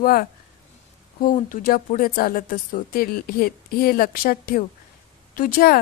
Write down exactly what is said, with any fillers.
वा होऊन तुझ्या पुढे चालत असतो. ते हे हे लक्षात ठेव. तुझ्या